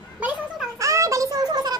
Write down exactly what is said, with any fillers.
Balisungsong tawag sa... Ah, balisungsong masarap